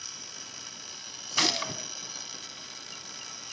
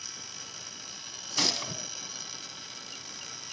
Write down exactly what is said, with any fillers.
(no speech)